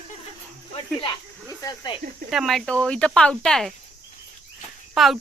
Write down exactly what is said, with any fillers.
Tomato इथं पावटा आहे. पावटा